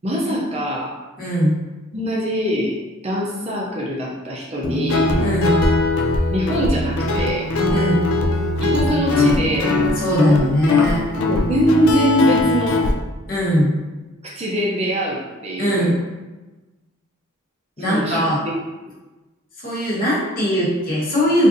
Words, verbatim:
まさか、うん。同じダンスサークルだった人に、うん。日本じゃなくて、うん。異国の地で、そうだよね。もう全然別のうん。口で出会うってういん。う、そなんの衝か、撃。そういう、なんていうっけ、そういう